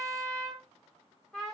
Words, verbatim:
(no speech)